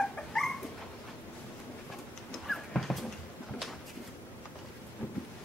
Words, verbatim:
(no speech)